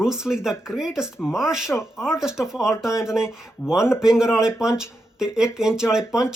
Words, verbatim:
Bruce Lee, the greatest martial artist of all times, ने one finger वाले punch ते एक इंच वाले punch